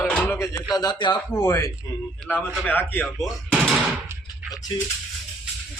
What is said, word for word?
માનો કે જેટલા દાંતે હાંકવું હોય એટલા અમે તમે હાંકી આપો. પછી